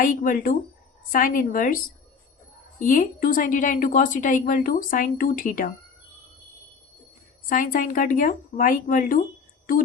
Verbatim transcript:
I equal to sine inverse ये to sine theta into cos theta equal to sign to theta, sign sign cut गया, y equal to